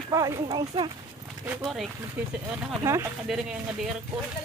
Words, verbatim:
Pa, yung nausa. Eh, correct. Kasi, ano, nakalimutan ka din ngayon nga di aircon.